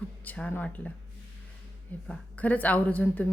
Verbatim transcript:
खूप छान वाटलं. हे पहा, खरंच आवर्जून तुम्ही